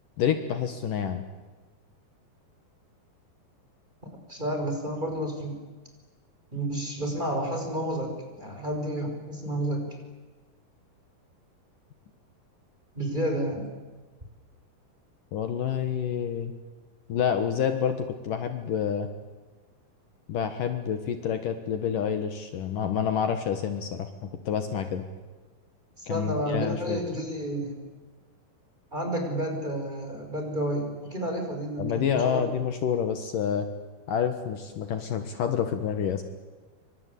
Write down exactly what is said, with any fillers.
دريك بحسه ناعم. مش عارف، بس انا برضه مش مش بسمعه، حاسس ان هو مزعج، يعني حد يحس ان هو مزعج بزيادة يعني. والله لا، وزاد برضو كنت بحب بحب في تراكات لبيلي ايليش، ما, ما انا ما اعرفش اسامي الصراحه، أنا كنت بسمع كده، استنى كان بقى، فيها بيلي شويه. ايليش دي عندك باد باد جاي، اكيد عارفها دي، اما دي دي اه دي مشهوره، مشهورة، بس آه، عارف، مش ما كانش مش حاضره في دماغي اصلا.